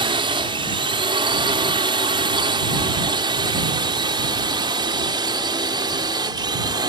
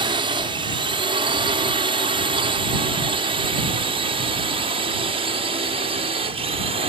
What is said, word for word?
(no speech)